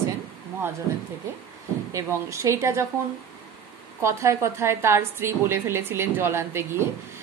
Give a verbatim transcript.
পেয়েছেন মহাজনের থেকে, এবং সেইটা যখন কথায় কথায় তার স্ত্রী বলে ফেলেছিলেন জল আনতে গিয়ে,